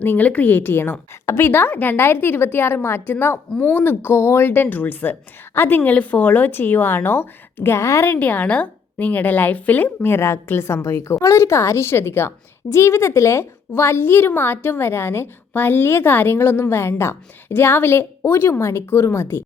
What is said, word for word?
നിങ്ങൾ ക്രിയേറ്റ് ചെയ്യണം. അപ്പോൾ ഇതാ രണ്ടായിരത്തി ഇരുപത്തി ആറ് മാറ്റുന്ന മൂന്ന് ഗോൾഡൻ റൂൾസ് അത് നിങ്ങൾ ഫോളോ ചെയ്യുവാണോ ഗ്യാരണ്ടിയാണ് നിങ്ങളുടെ ലൈഫിൽ മിറാക്കിൾ സംഭവിക്കും. നിങ്ങളൊരു കാര്യം ശ്രദ്ധിക്കുക, ജീവിതത്തിൽ വലിയൊരു മാറ്റം വരാൻ വലിയ കാര്യങ്ങളൊന്നും വേണ്ട, രാവിലെ ഒരു മണിക്കൂർ മതി.